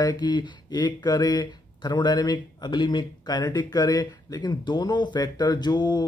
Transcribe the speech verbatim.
है कि एक करे थर्मोडायनेमिक, अगली में काइनेटिक करे, लेकिन दोनों फैक्टर जो